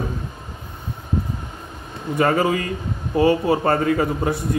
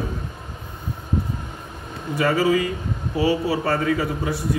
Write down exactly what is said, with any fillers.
उजागर हुई। पोप और पादरी का जो ब्रश